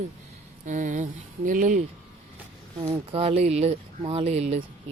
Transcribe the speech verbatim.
நிழல் காலை இல்லை மாலை இல்லை.